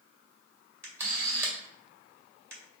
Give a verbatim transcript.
(no speech)